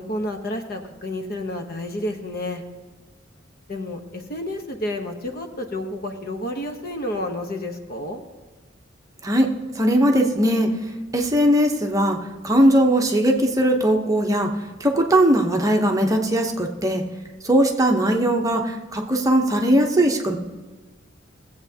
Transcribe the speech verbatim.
報の新しさを確認するのは大事ですね。でも エスエヌエス で間違った情報が広がりやすいのはなぜですか？はい、それはですね、エスエヌエス は感情を刺激する投稿や極端な話題が目立ちやすくって、そうした内容が拡散されやすい仕組み